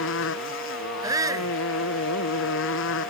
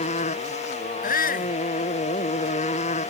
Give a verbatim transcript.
(no speech)